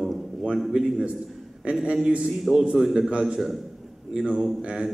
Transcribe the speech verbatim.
one willingness, and and you see it also in the culture, you know, and